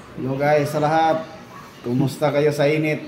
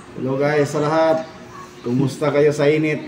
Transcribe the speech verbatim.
Hello guys sa lahat. Kumusta kayo sa init?